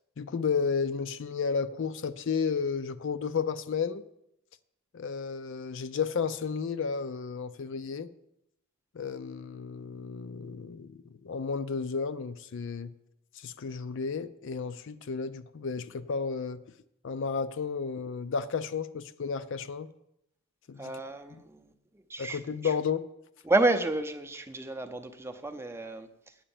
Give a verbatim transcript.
Du coup, ben, je me suis mis à la course à pied. Euh, je cours deux fois par semaine. Euh, j'ai déjà fait un semi là euh, en février, euh, en moins de deux heures, donc c'est c'est ce que je voulais. Et ensuite, euh, là, du coup, ben, je prépare euh, un marathon euh, d'Arcachon. Je sais pas si tu connais Arcachon. C'est Euh, à je- côté de je- Bordeaux. Ouais, ouais, je, je suis déjà allé à Bordeaux plusieurs fois, mais euh,